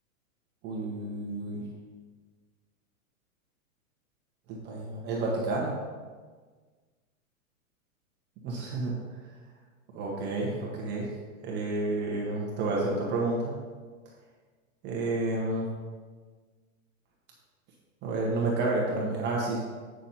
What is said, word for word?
Uy, uy, uy, uy. Del país. ¿El Vaticano? Ok, ok. Eh, te voy a hacer otra pregunta. Eh, a ver, no me carga, espérame. Ah, sí.